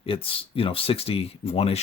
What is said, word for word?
it's, you know, sixty-one-ish